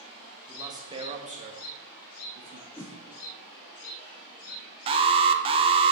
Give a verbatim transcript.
You must pair up, sir. If not...